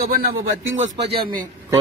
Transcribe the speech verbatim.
पण ना बाबा तीन वचपाचे आम्ही